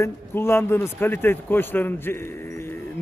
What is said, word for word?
Kullandığınız kalite koçların